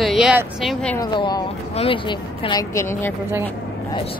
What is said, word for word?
Yeah, same thing with the wall. Let me see. Can I get in here for a second? Guys.